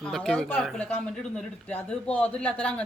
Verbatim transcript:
comment ഇടുന്നവർ ഇട്ടിട്ട് അത് ബോധമില്ലാത്ത